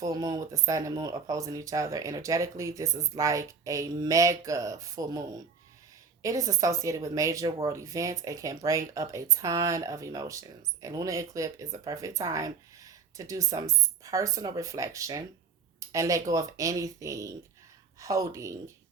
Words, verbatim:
full moon with the sun and moon opposing each other energetically. This is like a mega full moon. It is associated with major world events and can bring up a ton of emotions. A lunar eclipse is a perfect time to do some personal reflection and let go of anything holding